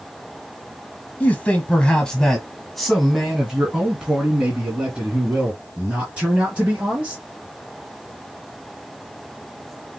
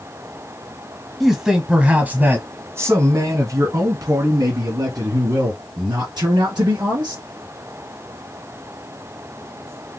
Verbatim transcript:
You think perhaps that some man of your own party may be elected who will not turn out to be honest?